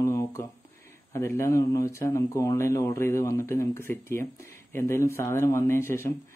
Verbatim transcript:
നോക്കാം. അതെല്ലാം എന്ന് വെച്ചാൽ നമുക്ക് ഓൺലൈനിൽ ഓർഡർ ചെയ്ത് വന്നിട്ട് നമുക്ക് സെറ്റ് ചെയ്യാം. എന്തായാലും സാധനം വന്നതിന് ശേഷം